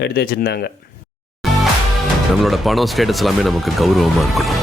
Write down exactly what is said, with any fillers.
எடுத்து வச்சுருந்தாங்க. நம்மளோட பணம் ஸ்டேட்டஸ் எல்லாமே நமக்கு கௌரவமாக இருக்கணும்.